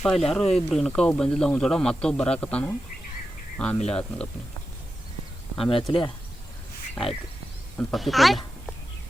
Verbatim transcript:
पाहिलं अरे ब्रेन का बंद लावून थोडा मತ್ತೊಬ್ಬ ಬರಾಕತಾನು ಆಮೇಲೆ ಆತ್ನ ಗಪ್ಪ ಆಮೇಲೆ ಹಚ್ಚಲಿ ಆಯ್ತು ಒಂದು ಪಪ್ಪಿ ಕೊಡ